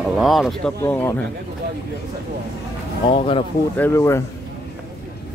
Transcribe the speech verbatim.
A lot of stuff going on here. All kind of food everywhere.